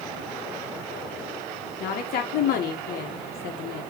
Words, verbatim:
Not exactly money, yeah, said the man.